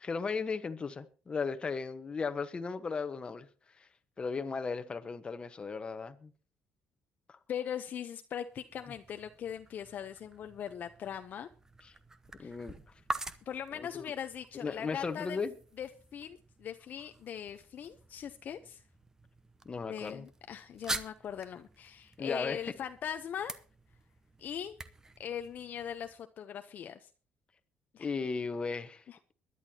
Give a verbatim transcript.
Germán y Gentuza. Dale, está bien. Ya, pero sí, no me acordaba de los nombres. Pero bien mala eres para preguntarme eso, de verdad. ¿Ah? Pero sí es prácticamente lo que empieza a desenvolver la trama. Mm, Por lo menos hubieras dicho, ¿Me, la me gata de, sorprende? de Filch, de Fli, de Flinch, ¿es que es? No me De, acuerdo. ah, ya no me acuerdo el nombre. Ya El ve. fantasma y el niño de las fotografías. Ya, Y, güey.